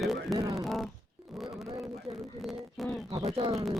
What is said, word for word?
Apa